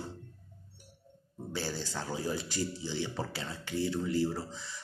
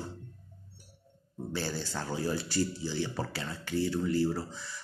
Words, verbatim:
B desarrolló el chip. Yo dije, ¿por qué no escribir un libro